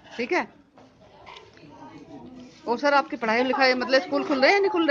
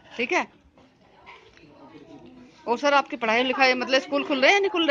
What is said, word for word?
ठीक है। और सर आपकी पढ़ाई लिखाई मतलब स्कूल खुल रहे हैं या नहीं खुल रहे?